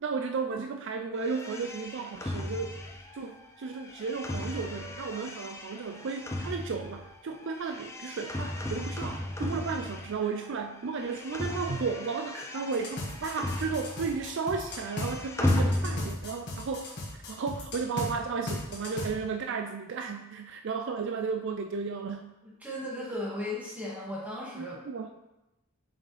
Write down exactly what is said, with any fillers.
那我觉得我这个排骨我要用黄酒肯定爆好吃，就就就是直接用黄酒炖。那我没有想到黄酒挥它是酒嘛，就挥发的比比水快，我就不知道，就过了半个小时，然后我一出来，我们感觉厨房在冒火光呢，然后我一看啊，这个都已经烧起来了，然后就就差一点，然后然后然后我就把我妈叫醒，我妈就开始用个盖子盖，然后后来就把这个锅给丢掉了。真的这很危险，我当时。